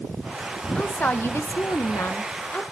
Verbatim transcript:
I saw you this morning, Mum.